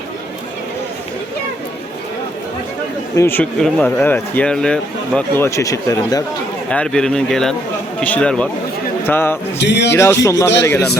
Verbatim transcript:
Birçok ürün var. Evet, yerli baklava çeşitlerinden her birinin gelen kişiler var. Ta Giresun'dan bile gelenler